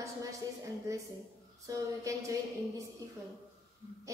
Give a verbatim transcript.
as much and blessing, so we can join in this event.